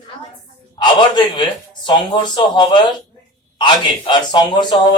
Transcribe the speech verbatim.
আবার দেখবে সংঘর্ষ হবার আগে আর সংঘর্ষ হওয়ার